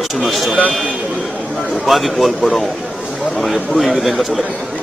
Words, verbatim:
నష్టం ఉపాధి కోల్పోవడం మనం ఎప్పుడూ ఈ విధంగా చూడలేదు.